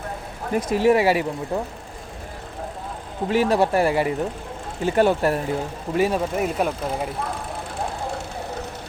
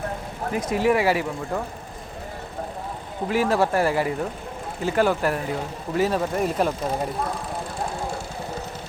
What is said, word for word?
Next ಇಲ್ಲಿರೋ ಗಾಡಿ ಬಂದ್ಬಿಟ್ಟು ಹುಬ್ಳಿಯಿಂದ ಬರ್ತಾ ಇದೆ ಗಾಡಿ. ಇದು ಇಲ್ಕಲ್ ಹೋಗ್ತಾ ಇದೆ ನೋಡಿ. ಹುಬ್ಳಿಯಿಂದ ಬರ್ತಾ ಇದೆ, ಇಲ್ಕಲ್ ಹೋಗ್ತಾ ಇದೆ ಗಾಡಿ.